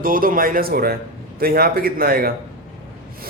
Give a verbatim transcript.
दो दो माइनस हो रहा है, तो यहाँ पे कितना आएगा,